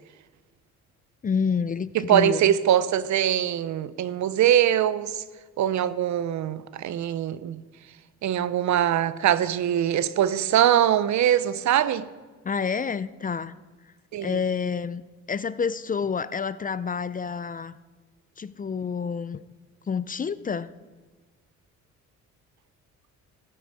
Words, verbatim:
Hum, ele Que podem ser cria. expostas em em museus ou em algum em em alguma casa de exposição mesmo, sabe? Ah, é? Tá. Sim. Eh, essa pessoa, ela trabalha, tipo, com tinta?